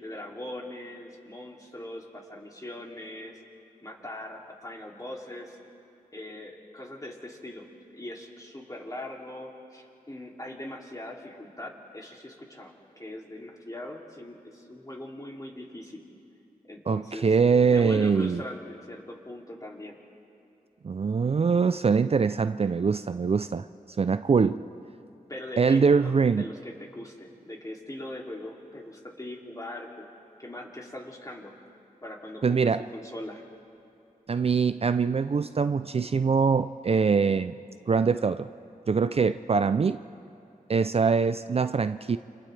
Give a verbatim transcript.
dragones, monstruos, pasar misiones, matar a final bosses, eh, cosas de este estilo. Y es súper largo, hay demasiada dificultad, eso sí he escuchado, que es demasiado, sí, es un juego muy muy difícil. Ok. Entonces me vuelve frustrante en cierto punto también. Uh, suena interesante, me gusta, me gusta, suena cool. Pero de Elder qué, Ring. De los que te gusten, ¿de qué estilo de juego te gusta a ti jugar? ¿Qué más, qué estás buscando para cuando Pues compres tu mira, consola? a mí, a mí me gusta muchísimo eh, Grand Theft Auto. Yo creo que para mí esa es la franquicia